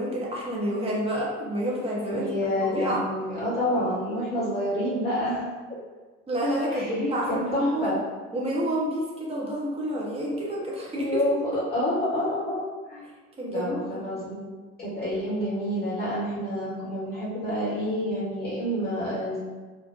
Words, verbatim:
كده أحلى مايوهات بقى، المايوهات بتاعة زمان دي كانت يا فظيعة. لهوي، اه طبعا واحنا صغيرين بقى. لا لا لا كانت جميلة على كانت فكرة. تحفة. ومايوه وان بيس كده وظهره كله عريان كده وكانت حاجة. يوه اه اه اه. كان لا جميل والله العظيم، كانت ايام جميلة. لا احنا كنا بنحب بقى ايه يعني، ايام